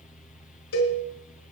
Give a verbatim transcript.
(no speech)